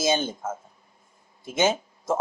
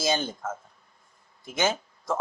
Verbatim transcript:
N लिखा था, ठीक है। तो